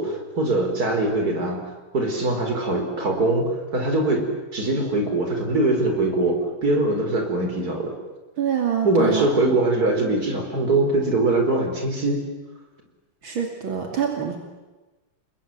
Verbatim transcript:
或者家里会给他，或者希望他去考考公，那他就会直接就回国，他可能六月份就回国，毕业论文都是在国内提交的。对啊，不管是回国还是留在这里，至少他们都对自己的未来规划很清晰。是的，他不